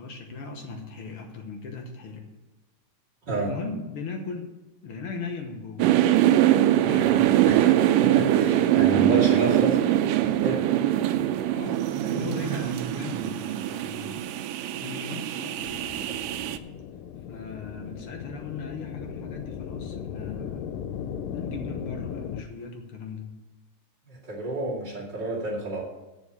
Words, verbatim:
خلاص شكلها أصلًا هتتحرق، أكتر من كده هتتحرق. آه. المهم بناكل لقيناها نيّة من جوّه. يعني ما عملش مخرج؟ اللي هو بعيد عن البروتين. فمن ساعتها بقى قُلنا أي حاجة من الحاجات دي خلاص إحنا هنجيب من برّه بقى المشويات والكلام ده. تجربة ومش هنكررها تاني خلاص.